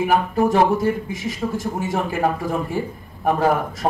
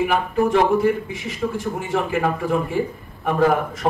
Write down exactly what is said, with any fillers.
নাট্য জগতের বিশিষ্ট কিছু গুণীজনকে নাট্যজনকে আমরা